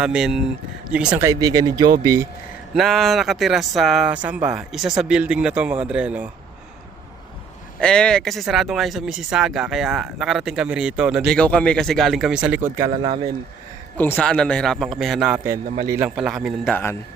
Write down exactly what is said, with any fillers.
Amin yung isang kaibigan ni Joby na nakatira sa Samba, isa sa building na to mga dre, no? Eh kasi sarado nga yung sa Mississauga, kaya nakarating kami rito. Naligaw kami kasi galing kami sa likod, kala namin kung saan na nahirapan kami hanapin, na mali lang pala kami ng daan.